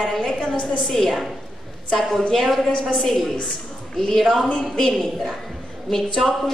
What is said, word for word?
Καραλέκα Αναστασία, Τσακογέωργας Βασίλης, Λιρώνη Δήμητρα, Μητσόπουλη